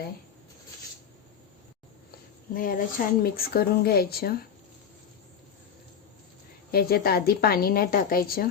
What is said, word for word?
याला छान मिक्स करून घ्यायचं. याच्यात आधी पाणी नाही टाकायचं.